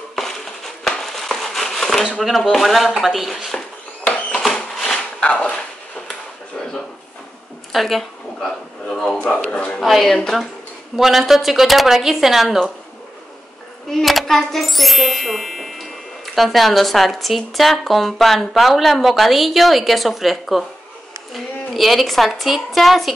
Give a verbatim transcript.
No sé por qué no puedo guardar las zapatillas. Ahora. ¿Eso es eso? ¿El qué? Un plato. Pero no un plato, pero no. Ahí dentro. Bueno, estos chicos ya por aquí cenando. Me encanta este queso. Están cenando salchichas con pan Paula en bocadillo y queso fresco. Mm. Y Eric salchichas y